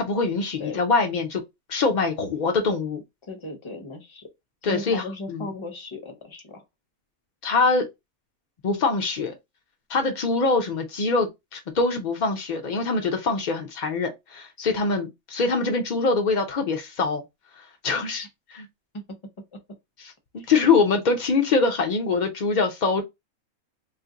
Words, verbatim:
不会允许你在外面就售卖活的动物。对对对，那是。对，所以都是放过血的，是吧？他不放血，他的猪肉什么鸡肉什么都是不放血的，因为他们觉得放血很残忍，所以他们所以他们这边猪肉的味道特别骚，就是就是我们都亲切的喊英国的猪叫骚。